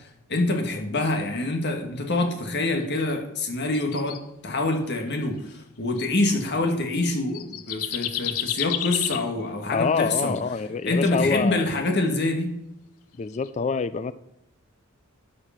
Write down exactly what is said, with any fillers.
انت بتحبها. يعني انت انت تقعد تتخيل كده سيناريو، تقعد تحاول تعمله وتعيشه، وتحاول تعيشه في في في في سياق قصة او او حاجة اه بتحصل. اه اه يا يا انت باشا، بتحب هو الحاجات اللي زي دي. بالظبط هو يبقى